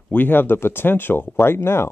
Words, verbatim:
We have the potential right now